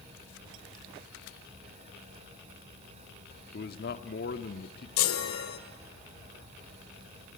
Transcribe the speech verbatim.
who is not more than the people.